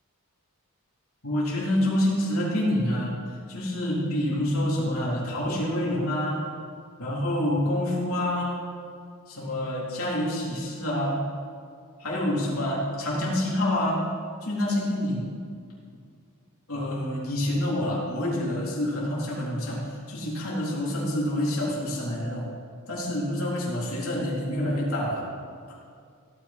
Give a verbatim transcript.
我觉得周星驰的电影啊，就是比如说什么《逃学威龙》啊，然后《功夫》啊，什么《家有喜事》啊，还有什么《长江七号》啊，就那些电影，呃，以前的我啦，我会觉得是很好笑，很好笑，就是看的时候甚至都会笑出声来的那种。但是不知道为什么，随着年龄越来越大了，